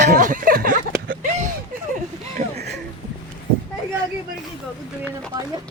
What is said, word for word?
Ay, gagi, balik ko. Ako doon ng paya.